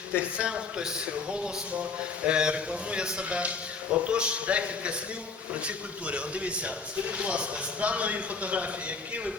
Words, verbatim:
Тихцем хтось голосно е, рекламує себе. Отож, декілька слів про ці культури. От дивіться, скажіть, будь ласка, з даної фотографії, які ви